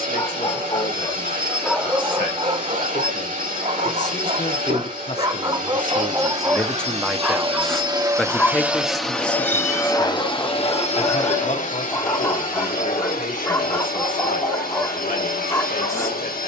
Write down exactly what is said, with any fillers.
makes us hold at night are set for football, it seems to have been the custom among soldiers never to lie down, but to take their seats sitting or standing, a habit not far to the fore among the British nation who saw flight, running, chase, and